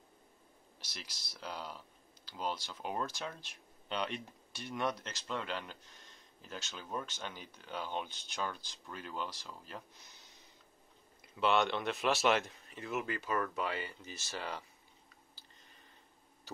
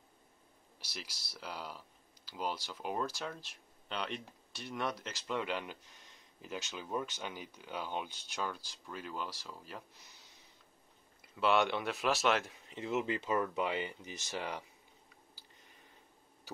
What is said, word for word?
six uh, volts of overcharge. Uh, it did not explode, and it actually works, and it uh, holds charge pretty well, so yeah. But on the flashlight it will be powered by this uh,